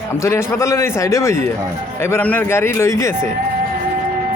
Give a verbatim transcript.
আমতলী হাসপাতালের এই সাইডে বইয়ে এবার আপনার গাড়ি লই গেছে